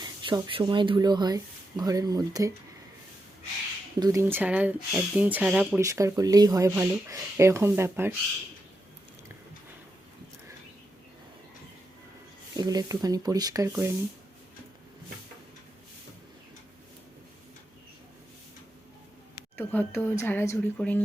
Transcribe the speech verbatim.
সব সময় ধুলো হয় ঘরের মধ্যে, দুদিন ছাড়া একদিন ছাড়া পরিষ্কার করলেই হয় ভালো, এরকম ব্যাপার। এগুলো একটুখানি পরিষ্কার করে নিই। তো ঘর তো ঝাড়াঝুড়ি করে নিই।